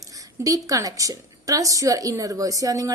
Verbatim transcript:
Deep connection. Trust your inner voice.